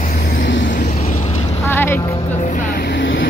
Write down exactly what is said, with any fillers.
Ay, kutlu.